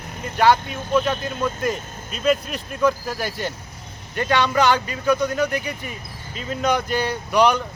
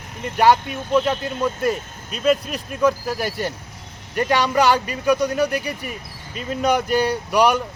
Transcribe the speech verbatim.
তিনি জাতি উপজাতির মধ্যে বিভেদ সৃষ্টি করতে চাইছেন, যেটা আমরা বিগত দিনেও দেখেছি। বিভিন্ন যে দল